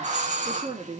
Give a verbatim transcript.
opportunity